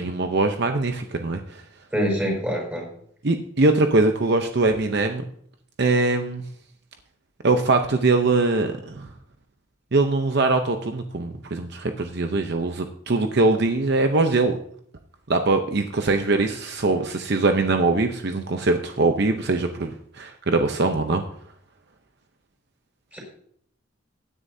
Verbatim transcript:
tem uma voz magnífica, não é? Sim, sim, claro, claro. E, e outra coisa que eu gosto do Eminem é, é o facto dele, ele não usar autotune, como por exemplo os rappers do dia dois, ele usa tudo o que ele diz, é a voz dele. Dá para, e consegues ver isso só, se assistes o Eminem ao vivo, se vis um concerto ao vivo, seja por gravação ou não.